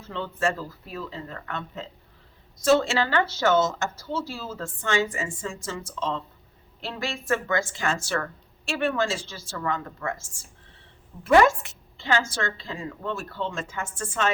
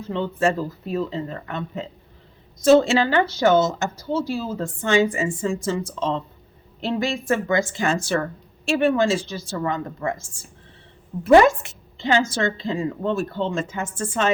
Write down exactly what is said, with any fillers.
nodes that they'll feel in their armpit. So in a nutshell, I've told you the signs and symptoms of invasive breast cancer, even when it's just around the breast. Breast cancer can, what we call metastasize